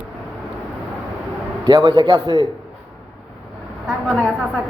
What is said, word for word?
টিয়া পয়সা কে আছে? থাকবো না চাচা